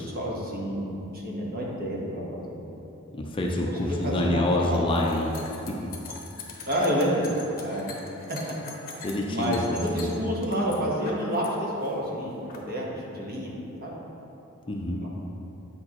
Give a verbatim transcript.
sozinho, sim, a noite inteira. Fez o curso de Daniel online. Ah, eu lembro. Ele tinha. Mas esse curso não, eu fazia no lápis da escola, assim, caderno de linha, sabe? Uhum.